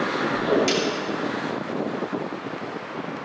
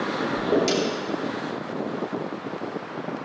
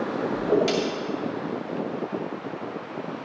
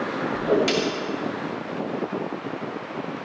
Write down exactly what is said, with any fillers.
(no speech)